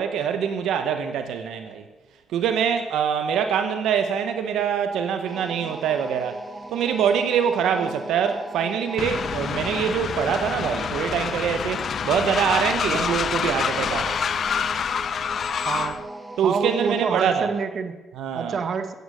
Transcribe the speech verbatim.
कि हर दिन मुझे आधा घंटा चलना है भाई, क्योंकि मैं आ, मेरा काम धंधा ऐसा है ना कि मेरा चलना फिरना नहीं होता है वगैरह, तो मेरी बॉडी के लिए वो ख़राब हो सकता है। और फाइनली मेरे मैंने ये जो पढ़ा था ना भाई थोड़े टाइम पहले ऐसे बहुत ज़्यादा आ रहा है कि हम लोगों को भी हार्ट अटैक आ, हाँ तो उसके अंदर मैंने पढ़ा था। हाँ अच्छा हार्ट